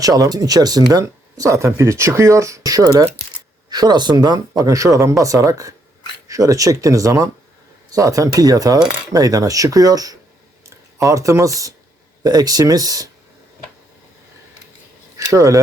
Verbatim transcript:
açalım. İçerisinden zaten pili çıkıyor. Şöyle şurasından, bakın şuradan basarak şöyle çektiğiniz zaman zaten pil yatağı meydana çıkıyor. Artımız ve eksimiz şöyle